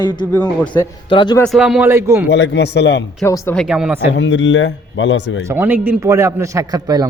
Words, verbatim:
ইউটিউবে করছে। তো রাজু ভাই আসসালামু আলাইকুম। ওয়ালাইকুম আসসালাম। কি অবস্থা ভাই, কেমন আছেন? আলহামদুলিল্লাহ ভালো আছি ভাই। অনেকদিন পরে আপনার সাক্ষাৎ পাইলাম